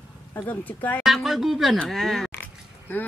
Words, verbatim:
Agam cikai. Aku guben ah.